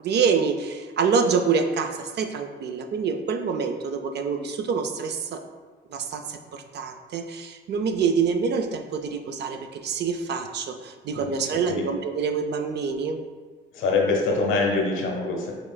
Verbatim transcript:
vieni, alloggio pure a casa, stai tranquilla. Quindi io in quel momento, dopo che avevo vissuto uno stress abbastanza importante, non mi diedi nemmeno il tempo di riposare, perché dissi: che faccio? Dico a mia sorella di non Sì. venire coi bambini? Sarebbe stato meglio, diciamo così.